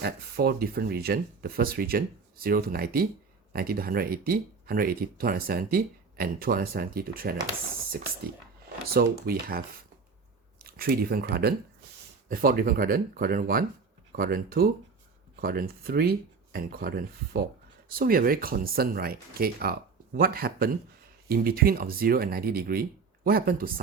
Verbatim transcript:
at four different regions. The first region, zero to ninety, ninety to one hundred eighty, one hundred eighty to two hundred seventy, and two hundred seventy to three hundred sixty. So we have three different quadrants, uh, four different quadrants, quadrant one, quadrant two, quadrant three, and quadrant four. So we are very concerned, right? Okay, uh, what happened in between of zero and ninety degree? What happened to